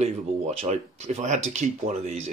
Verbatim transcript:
Unbelievable watch. I, if I had to keep one of these,